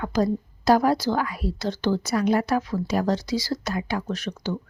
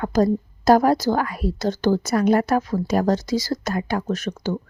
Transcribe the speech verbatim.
आपण तवा जो आहे तर तो चांगला तापून त्यावरती सुद्धा टाकू शकतो.